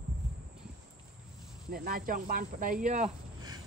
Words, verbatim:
nè na trong ban đây